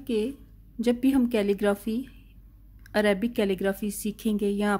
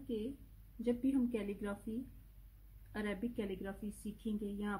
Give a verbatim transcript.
कि जब भी हम कैलीग्राफी अरेबिक कैलीग्राफी सीखेंगे या